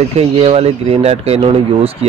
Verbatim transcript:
देखिए ये वाले ग्रीन नेट का इन्होंने यूज़ किया।